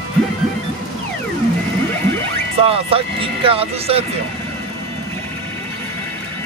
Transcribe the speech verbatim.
さあ、さっき一回外したやつよ。